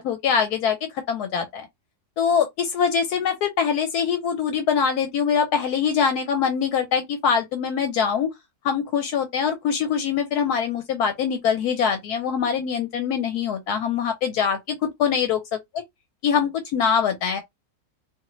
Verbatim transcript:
होके आगे जाके खत्म हो जाता है। तो इस वजह से मैं फिर पहले से ही वो दूरी बना लेती हूँ, मेरा पहले ही जाने का मन नहीं करता है कि फालतू में मैं जाऊँ। हम खुश होते हैं और खुशी-खुशी में फिर हमारे मुँह से बातें निकल ही जाती हैं, वो हमारे नियंत्रण में नहीं होता। हम वहाँ पे जाके खुद को नहीं रोक सकते कि हम कुछ ना बताएँ।